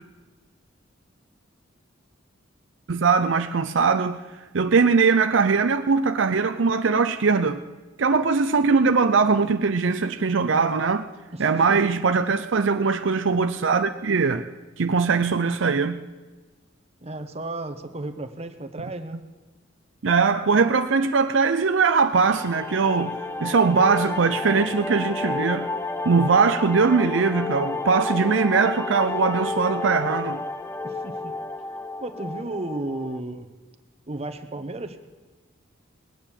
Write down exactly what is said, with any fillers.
cansado, mais cansado. Eu terminei a minha carreira, a minha curta carreira, como lateral esquerdo, que é uma posição que não demandava muita inteligência de quem jogava, né? É mais, pode até se fazer algumas coisas robotizadas que, que consegue sobressair. É, só, só correr pra frente, pra trás, né? É, correr pra frente e pra trás e não errar passe, né? Que eu, isso é o básico, é diferente do que a gente vê no Vasco, Deus me livre, cara. O passe de meio metro, cara, o abençoado tá errando. Pô, tu viu o, o Vasco e Palmeiras?